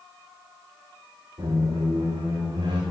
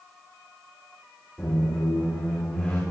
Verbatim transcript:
(no speech)